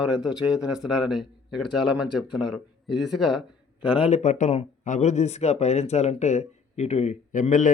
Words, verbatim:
ఎంతో చేయూతనిస్తున్నారని ఇక్కడ చాలామంది చెప్తున్నారు. ఈ దిశగా తెనాలి పట్టణం అభివృద్ధి దిశగా పయనించాలంటే ఇటు ఎమ్మెల్యే